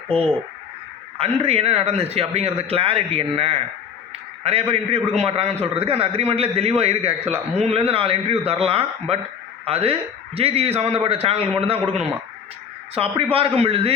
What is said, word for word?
ஓ அன்று என்ன நடந்துச்சு அப்படிங்கிறது கிளாரிட்டி என்ன. நிறைய பேர் இன்டர்வியூ கொடுக்க மாட்டாங்கன்னு சொல்கிறதுக்கு அந்த அக்ரிமெண்ட்டில் தெளிவாக இருக்குது. ஆக்சுவலாக மூணுலேருந்து நாலு இன்டர்வியூ தரலாம், பட் அது விஜய் டிவி சம்மந்தப்பட்ட சேனலுக்கு மட்டும்தான் கொடுக்கணுமா. ஸோ அப்படி பார்க்கும் பொழுது